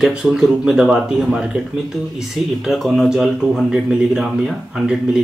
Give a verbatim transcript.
capsule के रूप में दवा आती है मार्केट में, तो इसे इट्राकोनाजोल दो सौ मिलीग्राम या सौ मिली